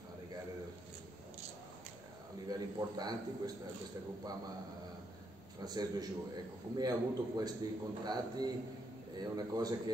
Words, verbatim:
fare gare a livelli importanti questa, questa Groupama Française de Joux. Ecco, come ha avuto questi contatti è una cosa che